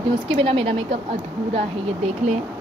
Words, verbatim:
उसके बिना मेरा मेकअप अधूरा है, ये देख लें।